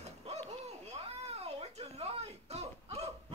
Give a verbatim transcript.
Wow, it's a light.